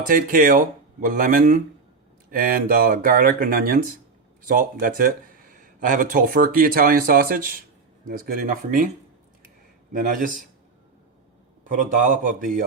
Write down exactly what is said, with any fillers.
Sauteed kale with lemon and uh, garlic and onions, salt, that's it. I have a tofurkey Italian sausage. That's good enough for me. Then I just put a dollop of the uh,